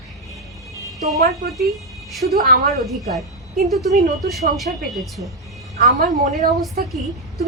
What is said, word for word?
তোমার প্রতি শুধু আমার অধিকার, কিন্তু তুমি নতুন সংসার পেতেছো। আমার মনের অবস্থা কি তুমি